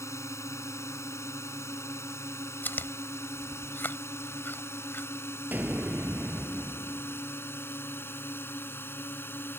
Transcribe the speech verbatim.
(no speech)